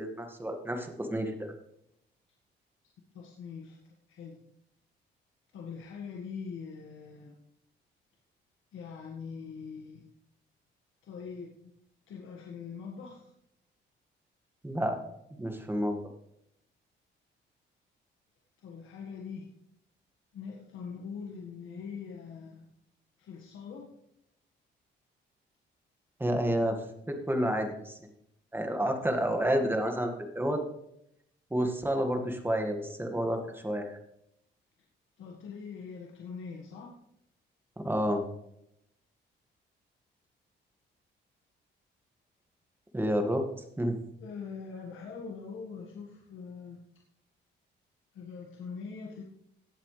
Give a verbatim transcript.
في نفس الوقت نفس التصنيف كده. التصنيف، طب حلو. طب الحاجة دي آه، يعني طيب تبقى في المطبخ؟ لا مش في المطبخ. طب الحاجة دي نقدر نقول إن هي في الصالة؟ هي هي في البيت كله عادي، بس يعني أكتر أوقات بتبقى مثلا في الأوض والصالة برضو شوية، بس الأوضة أكتر شوية يعني. أنت قلت لي هي إلكترونية صح؟ اه. إيه قربت؟ آه، يعني بحاول أهو أشوف آه، حاجة إلكترونية